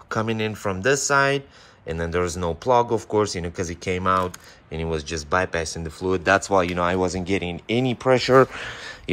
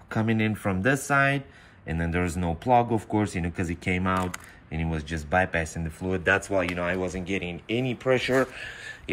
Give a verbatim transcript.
coming in from this side, and then there was no plug, of course, you know, because it came out and it was just bypassing the fluid. That's why, you know, I wasn't getting any pressure.